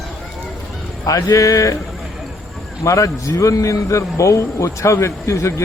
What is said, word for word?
આજે મારા જીવનની અંદર બહુ ઓછા વ્યક્તિઓ છે